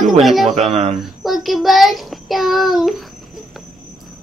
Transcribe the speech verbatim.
Itu banyak makanan. Pakai batang.